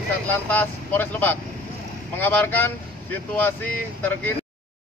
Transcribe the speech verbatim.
Satlantas Polres Lebak mengabarkan situasi terkini